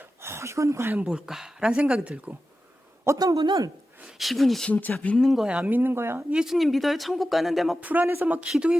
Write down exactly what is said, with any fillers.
어, 이건 과연 뭘까라는 생각이 들고, 어떤 분은 이분이 진짜 믿는 거야 안 믿는 거야, 예수님 믿어요, 천국 가는데 막 불안해서 막 기도해